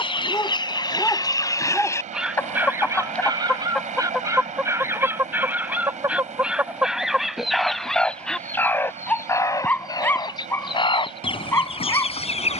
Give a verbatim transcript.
(no speech)